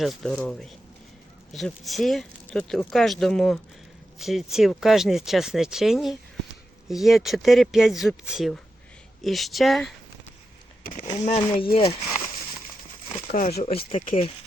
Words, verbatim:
Здоровий. Зубці, тут у кожному, ці, у кожній часничині є чотири-п'ять зубців. І ще у мене є, покажу, ось такий